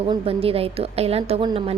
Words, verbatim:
ತೊಗೊಂಡು ಬಂದಿದ್ದಾಯಿತು. ಎಲ್ಲ ತೊಗೊಂಡು ನಮ್ಮ